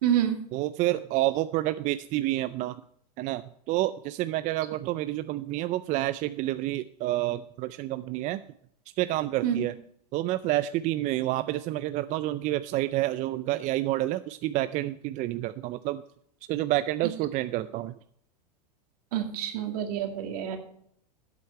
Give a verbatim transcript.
हम्म। वो फिर अ, वो प्रोडक्ट बेचती भी हैं अपना, है ना। तो जैसे मैं क्या क्या करता हूँ, मेरी जो कंपनी है वो फ्लैश एक डिलीवरी प्रोडक्शन कंपनी है, उस पर काम करती है। हम्म। तो मैं फ्लैश की टीम में हूँ वहाँ पे। जैसे मैं क्या करता हूँ, जो उनकी वेबसाइट है, जो उनका एआई मॉडल है, उसकी बैकएंड की ट्रेनिंग करता हूँ, मतलब उसका जो बैकएंड है उसको ट्रेन करता हूँ। अच्छा, बढ़िया बढ़िया यार।